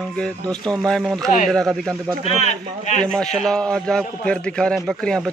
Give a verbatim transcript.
दोस्तों मैं मोहम्मद खलील का दिखाने बात करूँ ये माशाल्लाह आज आपको फिर दिखा रहे हैं बकरियां।